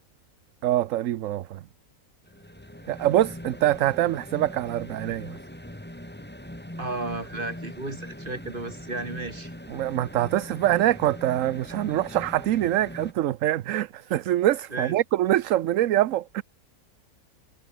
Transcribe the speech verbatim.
اه تقريبا اه فاهم. يعني بص انت هت- هتعمل حسابك على أربعينية مثلا. اه لا اكيد وسعت شويه كده بس يعني ماشي. ما ما انت هتصرف بقى هناك، وانت مش هنروح شحاتين هناك انتوا يعني. لازم نصرف، ماشي. هناكل ونشرب منين يابا؟